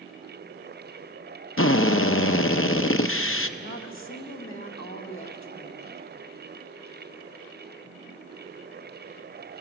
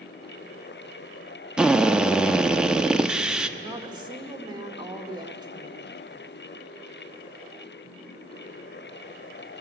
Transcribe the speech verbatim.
Not a single man all the afternoon.